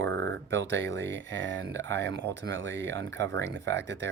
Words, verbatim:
for Bill Daley, and I am ultimately uncovering the fact that there